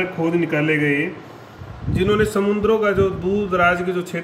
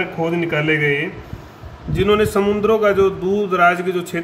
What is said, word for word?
खोज निकाले गए जिन्होंने समुद्रों का जो दूर दराज के जो क्षेत्र